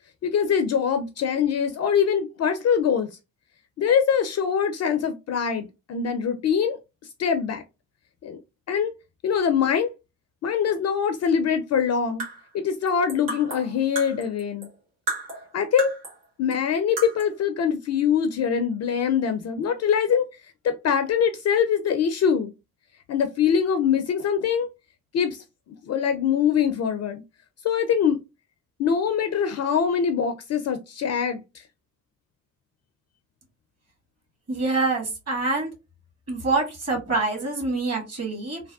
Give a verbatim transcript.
You can say job changes or even personal goals. There is a short sense of pride and then routine step back. And, and you know the mind mind does not celebrate for long. It start looking ahead again. I think many people feel confused here and blame themselves, not realizing the pattern itself is the issue. And the feeling of missing something keeps like moving forward. So I think no matter how many boxes are checked. Yes, and what surprises me actually